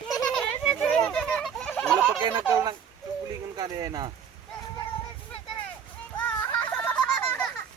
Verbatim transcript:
Wala pa kayo nagkaw ng kukulingan ka na yan ha.